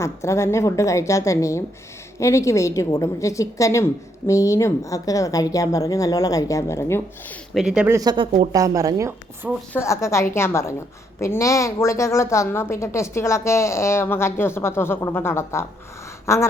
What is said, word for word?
അത്ര തന്നെ ഫുഡ് കഴിച്ചാൽ തന്നെയും എനിക്ക് വെയിറ്റ് കൂടും. പക്ഷേ ചിക്കനും മീനും ഒക്കെ കഴിക്കാൻ പറഞ്ഞു, നല്ലോണം കഴിക്കാൻ പറഞ്ഞു. വെജിറ്റബിൾസൊക്കെ കൂട്ടാൻ പറഞ്ഞു, ഫ്രൂട്ട്സ് ഒക്കെ കഴിക്കാൻ പറഞ്ഞു. പിന്നെ ഗുളികകൾ തന്നു. പിന്നെ ടെസ്റ്റുകളൊക്കെ നമുക്ക് അഞ്ച് ദിവസം പത്ത് ദിവസം കൂടുമ്പോൾ നടത്താം. അങ്ങനെ